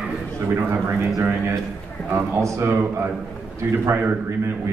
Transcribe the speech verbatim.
so we don't have ringing during it. Um, also, uh, due to prior agreement, we